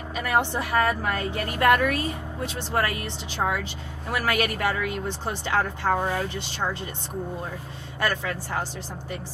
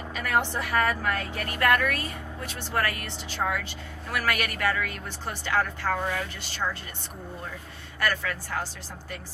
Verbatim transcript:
And I also had my Yeti battery, which was what I used to charge. And when my Yeti battery was close to out of power, I would just charge it at school or at a friend's house or something.